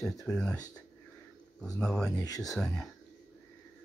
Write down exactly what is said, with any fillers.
Опять приносит познавание и чесание.